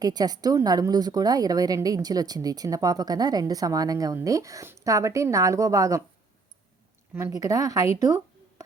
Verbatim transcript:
Chest నడుము loose కూడా ఇరవై రెండు ఇంచులు వచ్చింది. చిన్న పాప కదా, రెండు సమానంగా ఉంది కాబట్టి నాలుగో భాగం మనకి ఇక్కడ హైటు